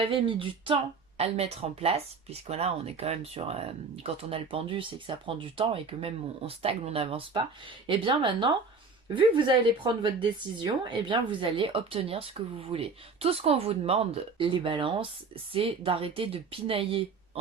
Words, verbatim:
J'avais mis du temps à le mettre en place, puisque là on est quand même sur, euh, quand on a le pendu, c'est que ça prend du temps et que même on, on stagne, on n'avance pas. Et bien maintenant, vu que vous allez prendre votre décision, et bien vous allez obtenir ce que vous voulez. Tout ce qu'on vous demande, les balances, c'est d'arrêter de pinailler